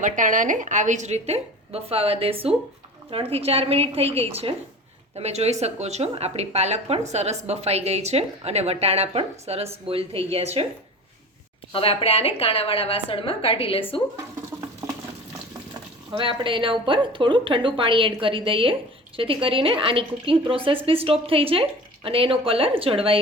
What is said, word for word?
વટાણાને આવી જ રીતે બફાવા દેશું. ત્રણથી ચાર મિનિટ થઈ ગઈ છે. તમે જોઈ શકો છો આપણી પાલક પણ સરસ બફાઈ ગઈ છે અને વટાણા પણ સરસ બોઇલ થઈ ગયા છે. હવે આપણે આને કાણાવાળા વાસણમાં કાઢી લેશું. હવે આપણે એના ઉપર થોડું ઠંડુ પાણી એડ કરી દઈએ, જેથી કરીને આની કુકિંગ પ્રોસેસ બી સ્ટોપ થઈ જાય અને એનો કલર જળવાઈ